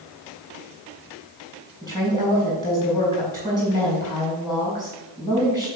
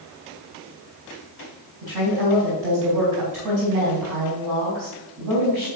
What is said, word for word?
The trained elephant does the work of twenty men piling logs, loading sh-